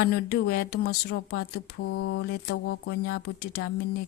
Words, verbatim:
anu duwe tu mosropa tu po le tawo ko nya putida mini